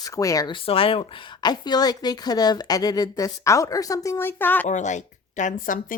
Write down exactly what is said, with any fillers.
squares. So I don't, I feel like they could have edited this out or something like that, or like done something